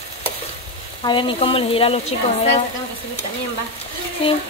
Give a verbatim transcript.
A ver ni cómo les dirá a los chicos. No sé, tengo que subir también, va. Sí.